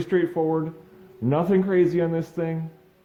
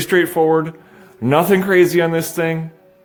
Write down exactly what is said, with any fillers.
straightforward. Nothing crazy on this thing.